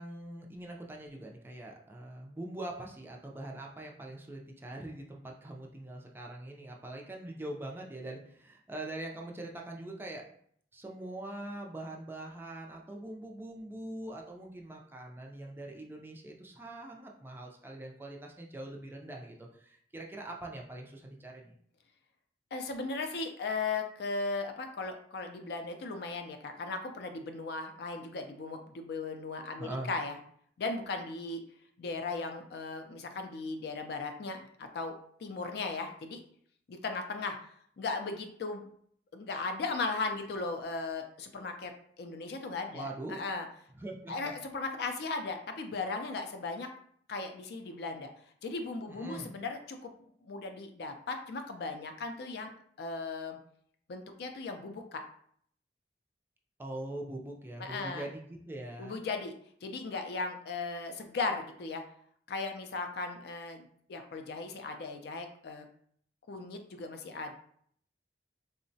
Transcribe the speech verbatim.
Yang ingin aku tanya juga nih kayak, eee, bumbu apa sih atau bahan apa yang paling sulit dicari di tempat kamu tinggal sekarang ini? Apalagi kan udah jauh banget ya dan, eee, dari yang kamu ceritakan juga kayak semua bahan-bahan atau bumbu-bumbu atau mungkin makanan yang dari Indonesia itu sangat mahal sekali dan kualitasnya jauh lebih rendah gitu. Kira-kira apa nih yang paling susah dicari nih? Eee, sebenarnya sih, eee, ke apa, kalau kalau di Belanda itu lumayan ya, Kak, karena aku pernah di benua lain juga, di bua di benua Amerika Heeh. ya, dan bukan di daerah yang, eee, misalkan di daerah baratnya atau timurnya ya, jadi di tengah-tengah, nggak begitu nggak ada malahan gitu loh, eee, supermarket Indonesia tuh nggak ada, Waduh. heeh. Daerah supermarket Asia ada, tapi barangnya nggak sebanyak kayak di sini di Belanda. Jadi bumbu-bumbu Mhm. sebenarnya cukup mudah didapat, cuma kebanyakan tuh yang, eee, bentuknya tuh yang bubuk, Kak. Oh, bubuk ya, bumbu Heeh, jadi gitu ya? bumbu jadi. Jadi nggak yang, eee, segar gitu ya. Kayak misalkan, eee, ya kalau jahe sih ada ya, jahe, eee, kunyit juga masih ada.